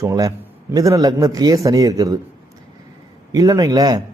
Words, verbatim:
வச்சுக்கோங்களேன். மிதுன லக்னத்திலேயே சனி இருக்கிறது இல்லைன்னு வைங்களேன்,